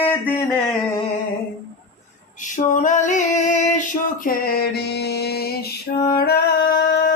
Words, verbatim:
দিনে সোনালি সুখেরি সারা